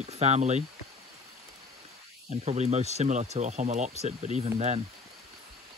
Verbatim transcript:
family and probably most similar to a homolopsid, but even then